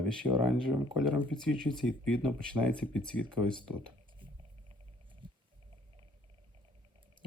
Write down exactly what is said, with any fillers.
Віші оранжевим кольором підсвічується, і відповідно починається підсвітка ось тут.